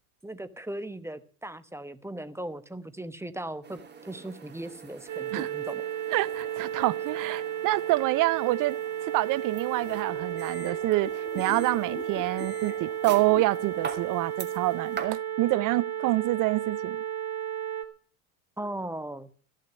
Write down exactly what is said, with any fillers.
那个颗粒的大小也不能够我吞不进去到会不舒服噎死的程度，你懂吗？懂。那怎么样？我觉得吃保健品另外一个还有很难的是，你要让每天自己都要记得吃，哇，这超难的。你怎么样控制这件事情？哦，